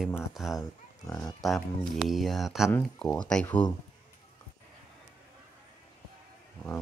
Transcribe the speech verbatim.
mà thờ à, tam vị thánh của Tây Phương.